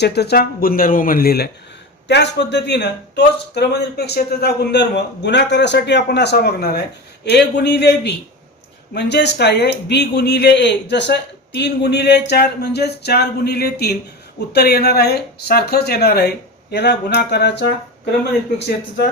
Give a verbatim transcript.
निरपेक्षतेचा गुणधर्म म्हणलेला आहे. त्याच पद्धतीनं तोच क्रमनिरपेक्षतेचा गुणधर्म गुणाकारासाठी आपण असा बघणार आहे, ए गुणिले बी म्हणजेच काय आहे, बी गुणिले ए. जसं तीन गुणिले चार म्हणजेच चार गुणिले तीन उत्तर येणार आहे, सारखंच येणार आहे. याला गुणाकाराचा क्रमनिरपेक्षतेचा